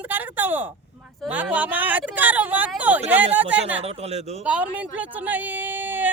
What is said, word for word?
కరుగుతాము మాకు మా అధికారం మాకు ఏ రోజైనా గవర్నమెంట్లు వచ్చినాయి